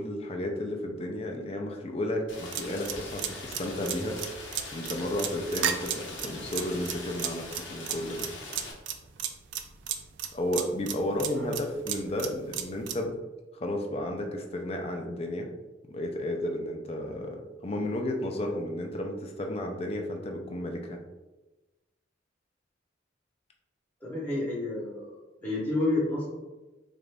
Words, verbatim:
الحاجات اللي في الدنيا اللي هي مخلوقة لك مخلوقة لك انت عشان تستمتع بيها. انت مرة واحدة تلاقي نفسك مصر ان انت تمنع نفسك من كل ده، او بيبقى وراهم هدف من ده ان انت خلاص بقى عندك استغناء عن الدنيا، بقيت قادر ان انت هما من وجهة نظرهم ان انت لما تستغنى عن الدنيا فانت بتكون مالكها. تمام. هي هي هي دي وجهة نظر،